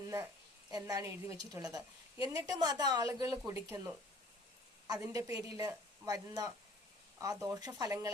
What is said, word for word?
എന്ന് എന്നാണ് എഴുതി വെച്ചിട്ടുള്ളത്. എന്നിട്ടും അത് ആളുകൾ കുടിക്കുന്നു. അതിന്റെ പേരിൽ വരുന്ന ആ ദോഷഫലങ്ങൾ